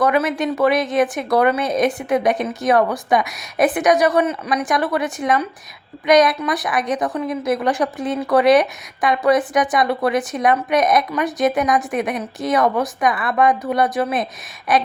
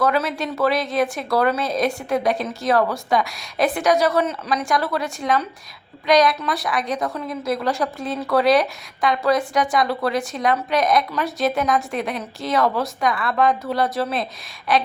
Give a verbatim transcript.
গরমের দিন পড়ে গিয়েছে, গরমে এসিতে দেখেন কি অবস্থা। এসিটা যখন মানে চালু করেছিলাম প্রায় এক মাস আগে, তখন কিন্তু এগুলো সব ক্লিন করে তারপর এসিটা চালু করেছিলাম। প্রায় এক মাস যেতে না যেতে দেখেন কি অবস্থা, আবার ধুলা জমে এক